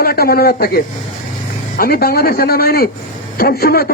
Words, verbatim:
একটা মনোভাব থাকে। আমি বাংলাদেশ সেনাবাহিনী সবসময়